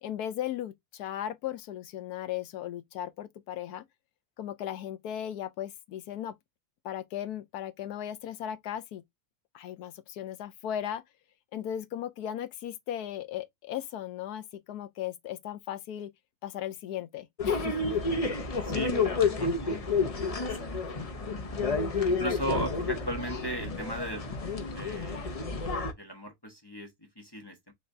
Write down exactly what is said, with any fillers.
en vez de luchar por solucionar eso o luchar por tu pareja, como que la gente ya pues dice, no, ¿para qué, para qué me voy a estresar acá si hay más opciones afuera? Entonces como que ya no existe eh, eso, ¿no? Así como que es, es tan fácil pasar al siguiente. Sí, claro. Incluso creo que actualmente el tema del, de- del amor pues sí es difícil este,